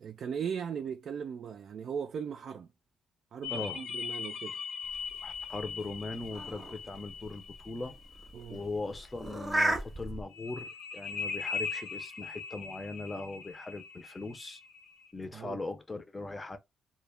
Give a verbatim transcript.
كان ايه يعني بيتكلم، يعني هو فيلم حرب حرب اه، ايام رومان وكده؟ حرب رومان، وبراد بيت عامل دور البطولة. مم. وهو أصلا قاتل مأجور، يعني ما بيحاربش باسم حتة معينة، لا هو بيحارب بالفلوس، اللي يدفع له أكتر يروح يحارب.